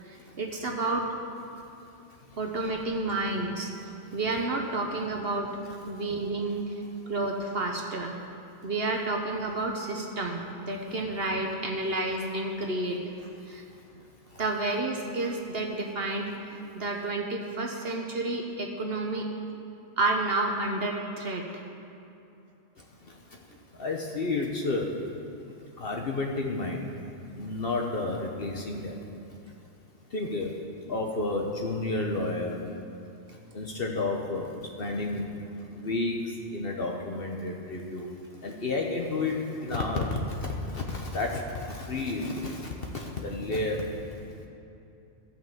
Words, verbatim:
It's about automating minds. We are not talking about weaving cloth faster. We are talking about system that can write, analyze and create. The very skills that defined the twenty-first century economy are now under threat. I see it's uh, argumenting mind, not uh, replacing them. Think uh, of a junior lawyer instead of uh, spending weeks in a documented review. And A I can do it in hours. That's free the layer